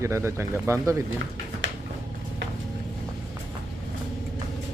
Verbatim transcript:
ਜਿਹੜਾ ਚੰਗਾ ਬੰਦ ਹੋ ਵੀ